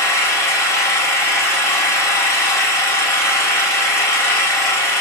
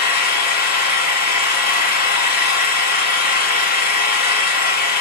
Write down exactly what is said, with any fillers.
(no speech)